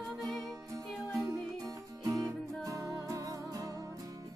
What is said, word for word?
(no speech)